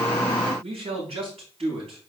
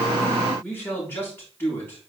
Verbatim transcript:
We shall just do it.